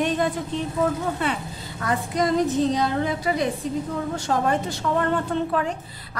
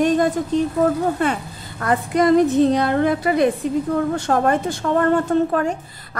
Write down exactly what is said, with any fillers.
এই গেছে কি করব। হ্যাঁ, আজকে আমি ঝিঙে আলুর একটা রেসিপি করব। সবাই তো সবার মতন করে,